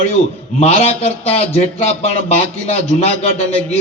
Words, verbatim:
મારા કરતા જેટલા પણ બાકીના જુનાગઢ અને ગીર